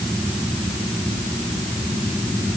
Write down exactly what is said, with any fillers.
(no speech)